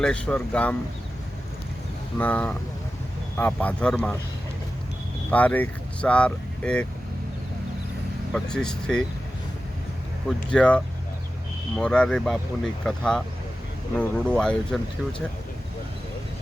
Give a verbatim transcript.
અંકલેશ્વર ગામના આ પાધરમાં તારીખ ચાર એક પચીસથી પૂજ્ય મોરારી બાપુની કથાનું રૂડું આયોજન થયું છે।